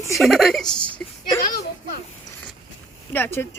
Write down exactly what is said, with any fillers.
야 나도 먹방. 야 쟤.